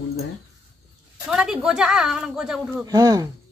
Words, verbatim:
ᱱᱚᱰᱟ ᱠᱤ ᱜᱚᱡᱟᱜᱼᱟ ᱚᱱᱟ ᱜᱚᱡᱟ ᱩᱰᱷᱟᱹᱣ ᱦᱮᱸ